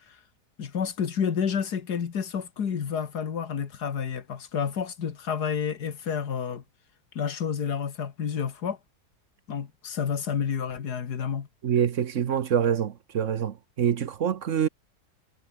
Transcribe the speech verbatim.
Je pense que tu as déjà ces qualités, sauf qu'il va falloir les travailler parce qu'à force de travailler et faire euh, la chose et la refaire plusieurs fois, donc ça va s'améliorer bien évidemment. Oui, effectivement, tu as raison, tu as raison. Et tu crois que